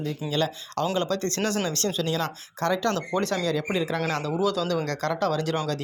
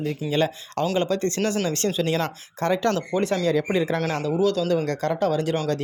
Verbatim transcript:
இருக்கீங்கல்ல, அவங்கள பற்றி சின்ன சின்ன விஷயம் சொன்னீங்கன்னா கரெக்டாக அந்த போலிசாமியார் எப்படி இருக்கிறாங்கன்னு அந்த உருவத்தை வந்து இவங்க கரெக்டாக வரைஞ்சிருவாங்க.